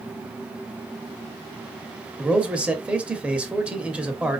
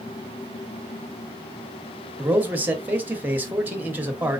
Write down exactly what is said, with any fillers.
The rolls were set face-to-face, fourteen inches apart,